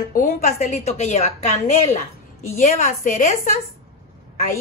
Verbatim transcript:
un pastelito que lleva canela y lleva cerezas,